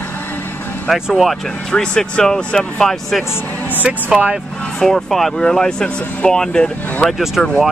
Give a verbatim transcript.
Thanks for watching. three six zero, seven five six, six five four five. We are licensed, bonded, registered water.